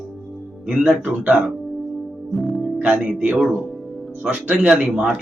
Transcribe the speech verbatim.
విన్నట్టు ఉంటారు. కానీ దేవుడు స్పష్టంగా నీ మాట